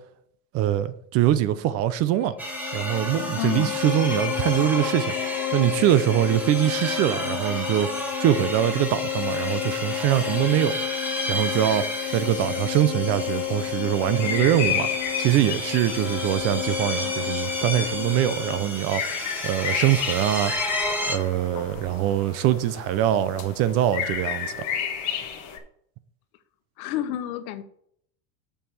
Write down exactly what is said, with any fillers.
呃，就有几个富豪失踪了，然后就离奇失踪，你要探究这个事情。那你去的时候，这个飞机失事了，然后你就坠毁在了这个岛上嘛，然后就是身上什么都没有，然后就要在这个岛上生存下去，同时就是完成这个任务嘛。其实也是就是说像饥荒一样，就是你刚开始什么都没有，然后你要呃生存啊，呃，然后收集材料，然后建造这个样子的。我感觉。